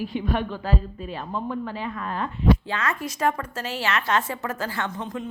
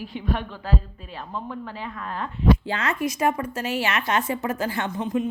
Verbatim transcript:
ಇವಾಗ ಗೊತ್ತಾಗುತ್ತೀರಿ ಅಮ್ಮಮ್ಮನ ಮನೆ ಹಾ ಯಾಕೆ ಇಷ್ಟಪಡ್ತಾನೆ ಯಾಕೆ ಆಸೆ ಪಡ್ತಾನೆ ಅಮ್ಮಮ್ಮನ